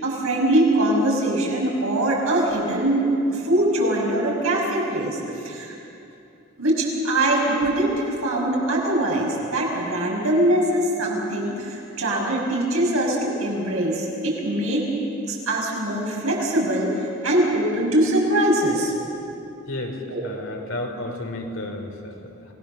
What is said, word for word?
a friendly conversation, or a hidden food joint or a cafe place, which I wouldn't found otherwise. That randomness is something travel teaches us to embrace. It makes us more flexible and open to surprises. Yes, uh, travel also makes us